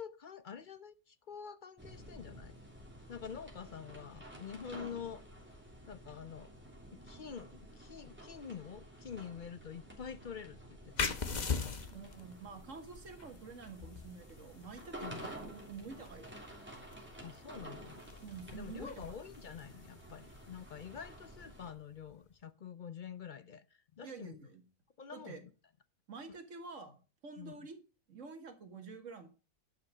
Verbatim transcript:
かあれじゃない、気候が関係してんじゃない。なんか農家さんが日本のなんかあの金金金を木に植えるといっぱい取れるって言ってた。うん、まあ乾燥してるから取れないのかもしれないけど、巻いたらすごい高いよ。あ、そうなんだ。うん、でも量が多いんじゃないのやっぱり。なんか意外とスーパーの量ひゃくごじゅうえんぐらいで出してる。いやいやいや。こんなもんみたいな。舞茸はポンド売り、うん、よんひゃくごじゅうグラム